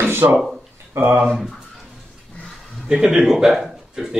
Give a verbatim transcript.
So, um, it can be moved back fifteen.